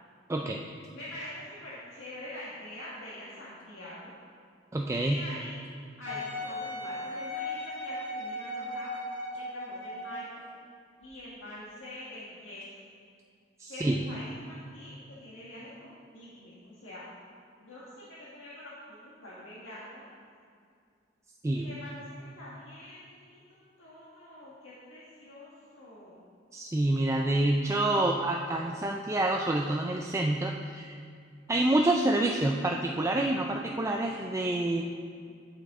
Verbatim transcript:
Ok, Me parece súper chévere la idea de ir a Santiago. ok, Y ahí hay todos los lugares. Por ejemplo, ahí en Santiago estoy mirando acá el cajón del Maipo y embalse El Yeso, que sí. está hecho aquí y que tiene viajes como picnic. O sea, yo no sé qué tendría con los picnics, tal vez yardas. Y Sí, me parece que está bien lindo todo. Qué precioso. sí, mira, de hecho, acá en Santiago, sobre todo en el centro, hay muchos servicios particulares y no particulares de